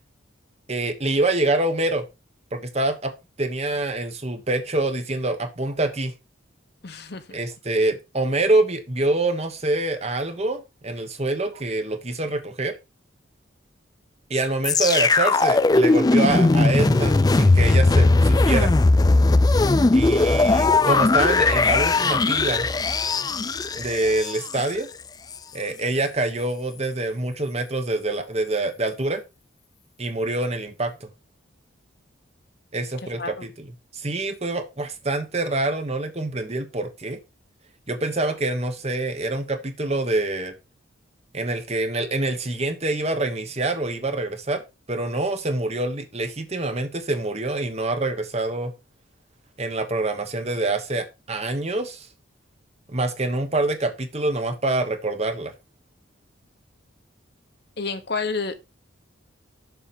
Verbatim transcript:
eh, le iba a llegar a Homero, porque estaba, a- tenía en su pecho diciendo, apunta aquí. Este, Homero vi- vio, no sé, algo en el suelo que lo quiso recoger y al momento de agacharse le golpeó a, a Edna sin que ella se supiera. Y como estaba en, en la última fila del estadio, eh, ella cayó desde muchos metros desde la, desde de altura y murió en el impacto. Ese Qué fue el raro. capítulo. Sí, fue ba- bastante raro, no le comprendí el por qué. Yo pensaba que, no sé, era un capítulo de en el que en el, en el siguiente iba a reiniciar o iba a regresar, pero no, se murió, li- legítimamente se murió y no ha regresado en la programación desde hace años, más que en un par de capítulos nomás para recordarla. ¿Y en cuál?